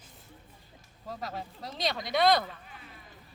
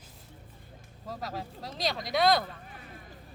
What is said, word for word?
พวกฝากไว้เบิ่งเมียเขาเด้อว่ะ